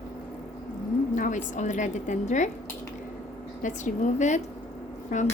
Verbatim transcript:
Now it's already tender. Let's remove it from